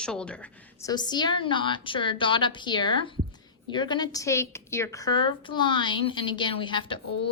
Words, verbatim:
shoulder. So see our notch or dot up here? You're gonna take your curved line, and again, we have to always